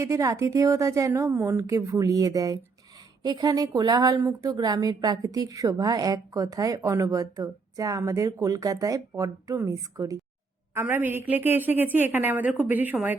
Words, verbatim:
এদের আতিথেয়তা যেন মনকে ভুলিয়ে দেয়। এখানে কোলাহলমুক্ত গ্রামের প্রাকৃতিক শোভা এক কথায় অনবদ্য, যা আমাদের কলকাতায় বড্ড মিস করি। আমরা মিরিক লেকে এসে গেছি। এখানে আমাদের খুব বেশি সময়